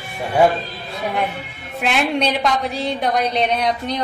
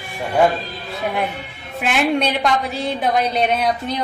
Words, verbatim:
शहद शहद। फ्रेंड मेरे पापा जी दवाई ले रहे हैं अपनी